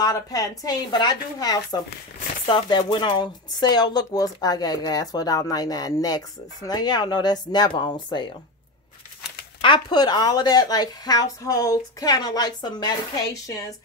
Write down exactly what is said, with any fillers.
A lot of Pantene, but I do have some stuff that went on sale. Look, was I got gas for one dollar ninety-nine Nexus. Now y'all know that's never on sale. I put all of that, like households, kind of like some medications,